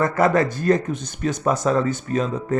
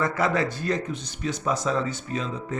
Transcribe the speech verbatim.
A cada dia que os espias passaram ali espiando a terra,